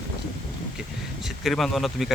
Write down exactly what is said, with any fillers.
okay, शेतकरी बांधवांना तुम्ही काय